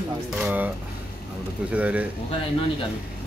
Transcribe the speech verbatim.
अब हाम्रो तुलसी दाइले